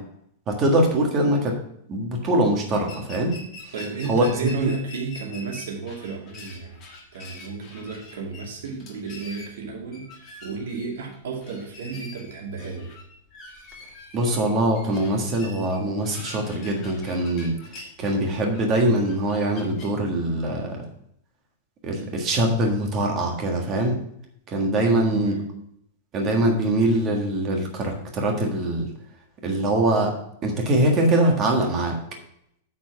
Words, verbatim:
فتقدر تقول كده انها كانت بطولة مشتركة، فاهم؟ طيب انت هو ايه رايك فيه كممثل هو في العموم يعني؟ كان من وجهة نظرك كممثل قول لي ايه رايك فيه الاول، وقول لي ايه أح- افضل افلام انت بتحبها له. بص والله هو كممثل هو ممثل شاطر جدا. كان كان بيحب دايما ان هو يعمل دور ال- ال- الشاب المطرقع كده، فاهم؟ كان دايما امم كان دايما بيميل لل- للكاركترات ال- اللي هو انت كده هي كده كده هتعلق معاك.